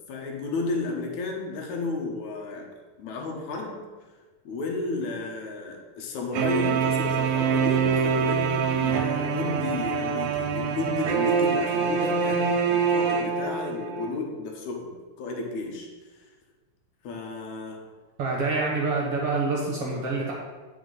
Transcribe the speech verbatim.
فالجنود الامريكان دخلوا آه، معاهم حرب، والساموراي اللي انتصروا في الحرب دي دخلوا منهم الجندي الامريكي اللي اخذوه ده كان القائد بتاع الجنود نفسهم، قائد الجيش. ف فده يعني بقى ده بقى اللاست سم ده اللي تحت.